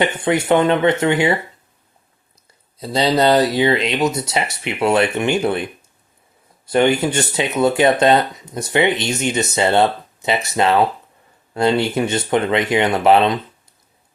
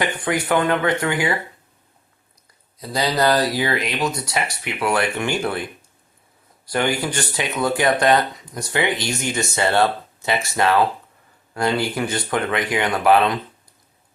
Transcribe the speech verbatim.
pick a free phone number through here, and then uh, you're able to text people like immediately. So you can just take a look at that. It's very easy to set up, text now, and then you can just put it right here on the bottom.